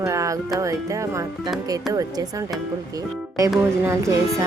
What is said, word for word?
ఆగుతావు అయితే మొత్తానికి అయితే వచ్చేసాం టెంపుల్కి. భోజనాలు చేసాం.